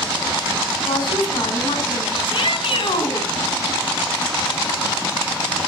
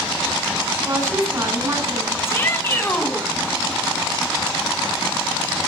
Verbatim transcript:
Oh, she's not like it. Damn you!